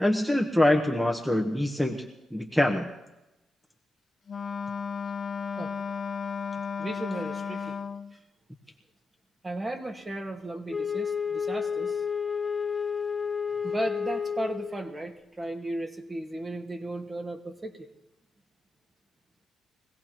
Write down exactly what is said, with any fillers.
I'm still trying to master a decent baccalaureate. Oh, bechamel is tricky. I've had my share of lumpy disas- disasters, but that's part of the fun, right? Trying new recipes, even if they don't turn out perfectly.